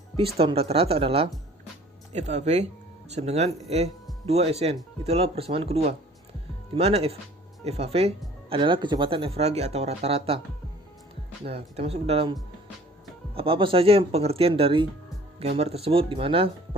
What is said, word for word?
piston rata-rata adalah F A V sama dengan E dua S N. Itulah persamaan kedua, di mana F, F A V adalah kecepatan F-ragi atau rata-rata. Nah, kita masuk dalam apa-apa saja yang pengertian dari gambar tersebut, di mana